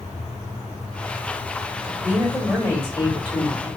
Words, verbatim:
Even the mermaids gave it to me.